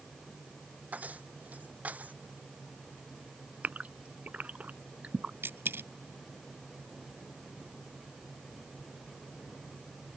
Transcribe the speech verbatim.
(no speech)